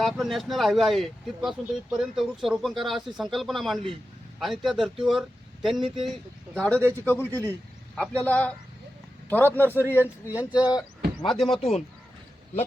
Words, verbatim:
आपलं national highway आहे तिथपासून तर इथपर्यंत वृक्षारोपण करा अशी संकल्पना मांडली आणि त्या धर्तीवर त्यांनी ती झाडं द्यायची कबूल केली। आपल्याला थोरात नर्सरी यांच्या माध्यमातून